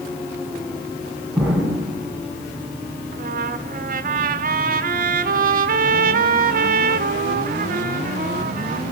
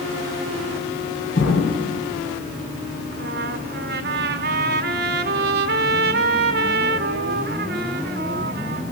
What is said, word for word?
(no speech)